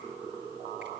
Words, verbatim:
(no speech)